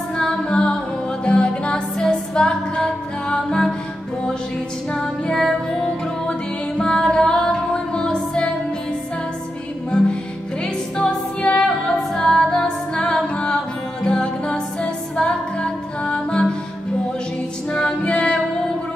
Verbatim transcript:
nama odagna se svaka tama, Božić nam je u grudima, radujmo se mi sa svima. Hristos je od sada s nama, odagna se svaka tama, Božić nam je u grudima.